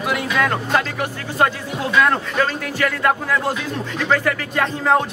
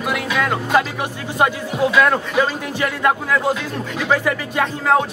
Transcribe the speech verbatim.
Tô em inverno, sabe que eu sigo só desenvolvendo. Eu entendi a lidar com nervosismo e percebi que a rima é o